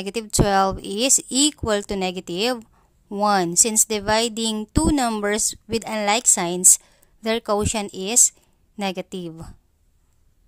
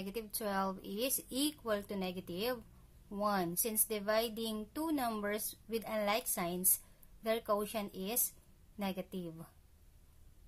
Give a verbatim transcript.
Negative twelve is equal to negative one. Since dividing two numbers with unlike signs, their quotient is negative.